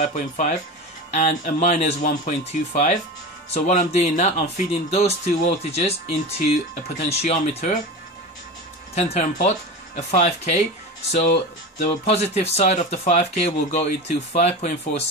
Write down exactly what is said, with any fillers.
five point five and a minus one point two five. So what I'm doing now, I'm feeding those two voltages into a potentiometer, ten turn pot, a five K. So the positive side of the five K will go into five point four